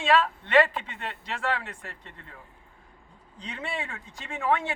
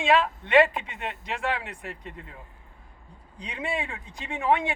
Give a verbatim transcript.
Ya L tipi de cezaevine sevk ediliyor. yirmi Eylül iki bin on yedi